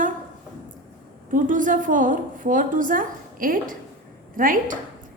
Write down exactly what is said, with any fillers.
two twos are four, four twos are eight, right?